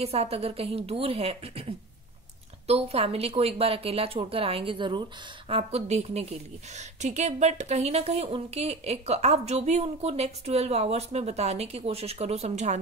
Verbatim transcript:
के साथ अगर कहीं दूर है तो फैमिली को एक बार अकेला छोड़कर आएंगे जरूर आपको देखने के लिए, ठीक है। बट कहीं ना कहीं उनके एक आप जो भी उनको नेक्स्ट ट्वेल्व आवर्स में बताने की कोशिश करो, समझाने